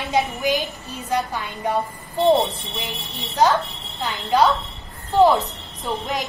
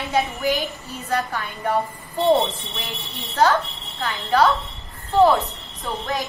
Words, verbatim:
that weight is a kind of force. Weight is a kind of force. So weight